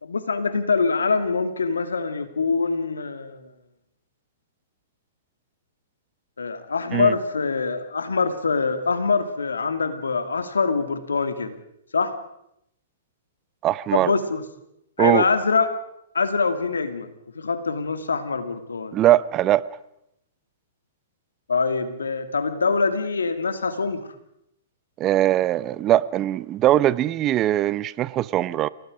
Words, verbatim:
طب بص، عندك انت العلم ممكن مثلا يكون آه، احمر امم. في احمر في احمر في عندك ب- اصفر وبرتقاني كده، صح؟ طب احمر. بص بص، هيبقى اوه. ازرق، ازرق وفي نجمه وفي خط في النص احمر برتقاني. لا لا. طيب آه، طب الدوله دي ناسها سمر؟ آه لا، الدولة دي آه، مش ناسها سمرة.